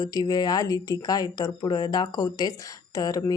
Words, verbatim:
ती वेळ आली ती काय तर पुढं दाखवतेच. तर मी